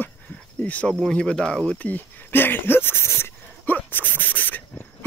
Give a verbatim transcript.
Isso só bom riba da outra e pega.